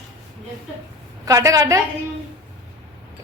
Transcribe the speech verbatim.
ਕੱਟ ਕੱਟ